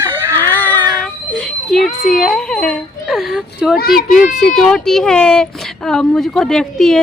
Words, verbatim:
cute सी है, छोटी cute सी छोटी है, मुझको देखती है